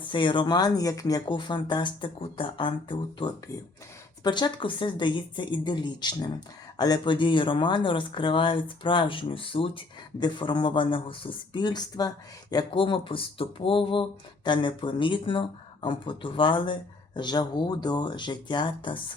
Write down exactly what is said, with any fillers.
цей роман як м'яку фантастику та антиутопію. Спочатку все здається іделічним, але події роману розкривають справжню суть деформованого суспільства, якому поступово та непомітно ампутували жагу до життя та свободи.